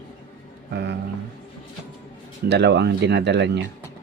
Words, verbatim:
uh, dalawang dinadala niya.